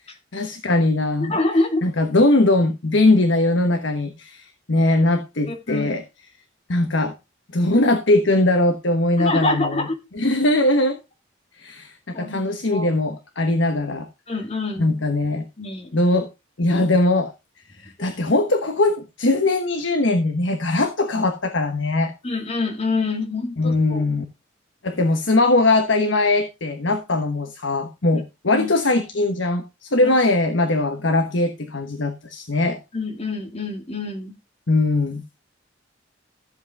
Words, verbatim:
確かにな。なんかどんどん便利な世の中にね、なっていっうん。て、なんかどうなっていくんだろうって思いながらも、なんかほん楽しみでと。もありながら、うんうなんかね、ん。いい。どういやでも、だってほんとここじゅうねん、にじゅうねんでね、ガラッと変わったからね。うんうんうん、ほんうーとそう。ん。だってもうスマホが当たり前ってなったのもさ、もう割と最近じゃん。それ前まではガラケーって感じだったしね。うんうんうんうん。うん。